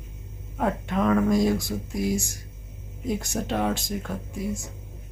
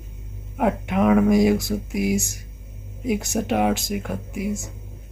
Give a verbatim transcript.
अट्ठानवे एक सौ तीस, इकसठ आठ सौ इकतीस।